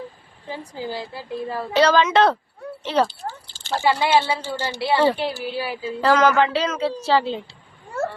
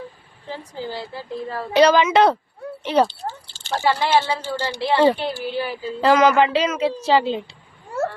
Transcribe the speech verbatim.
Friends మేమైతే tea తాగుతాం. ఇక బంటు ఇగో మా కన్నయ్య అల్లరి చూడండి, అందుకే ఈ వీడియో అయితే మా బండి చాక్లెట్